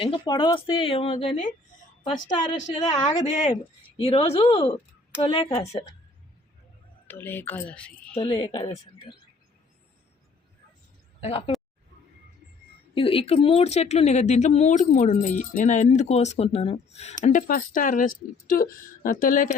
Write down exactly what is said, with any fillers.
ఇంకా పొడవ వస్తాయో ఏమో కానీ ఫస్ట్ హార్వెస్ట్ కదా ఆగదే. ఈరోజు తొలి ఏకాదశి తొలి ఏకాదశి తొలి ఏకాదశి అంటారు. అక్కడ ఇక్కడ మూడు చెట్లు ఉన్నాయి కదా, దీంట్లో మూడుకి మూడు ఉన్నాయి. నేను ఎందుకు కోసుకుంటున్నాను అంటే ఫస్ట్ హార్వెస్ట్ తొలి